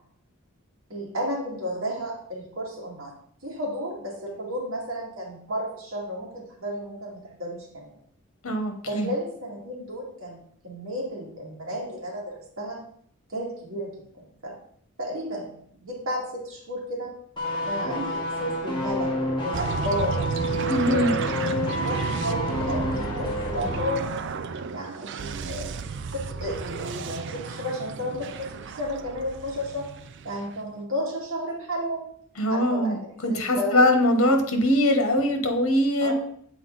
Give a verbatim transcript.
ال أنا كنت واخداها الcourse online في حضور، بس الحضور مثلًا كان مرّة في الشهر ممكن تحضري وممكن ما تحضريش كمان. آه، أوكي. فخلال السنتين دول كان كمية ال المناهج اللي أنا درستها كانت كبيرة جدًا، فتقريبًا جيت بعد ست شهور كده بقى عندي إحساس بالملل والإحباط اهم. يعني ست يعني ست شهور عشان السنة تخلص والسنة كمان اتناشر شهر، يعني تمنتاشر شهر بحالهم، عارفة بقى آه، كنت الإحساس حاسة بقى دوّة؟ الموضوع كبير أوي وطويل. آه.